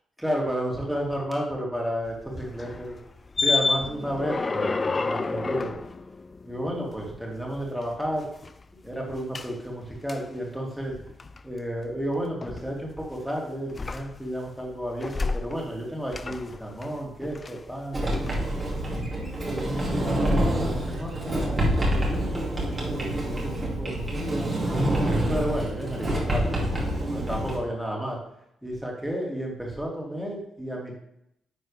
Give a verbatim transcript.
Claro, para nosotros es normal, pero para estos ingleses... Sí, además una vez, digo, bueno, pues terminamos de trabajar, era por una producción musical, y entonces eh, digo, bueno, pues se ha hecho un poco tarde, quizás pillamos algo abierto, pero bueno, yo tengo aquí jamón, queso, pan... Pero bueno, tampoco había nada más. Y saqué y empezó a comer y a mí